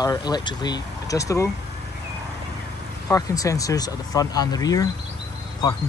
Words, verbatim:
are electrically adjustable. Parking sensors at the front and the rear. Parking